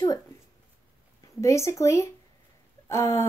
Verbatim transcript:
do it. Basically, uh,